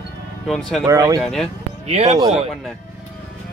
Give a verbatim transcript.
You want to turn the brake down, yeah? Yeah, boy. That one there.